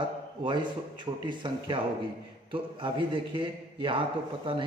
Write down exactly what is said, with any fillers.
वही छोटी संख्या होगी। तो अभी देखिए यहाँ तो पता नहीं